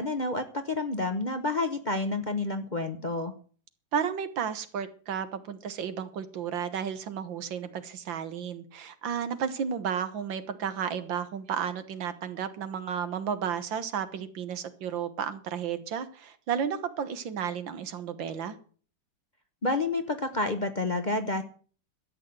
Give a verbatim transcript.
pananaw at pakiramdam na bahagi tayo ng kanilang kwento. Parang may passport ka papunta sa ibang kultura dahil sa mahusay na pagsasalin. Ah, napansin mo ba kung may pagkakaiba kung paano tinatanggap ng mga mamabasa sa Pilipinas at Europa ang trahedya, lalo na kapag isinalin ang isang nobela? Bali may pagkakaiba talaga dahil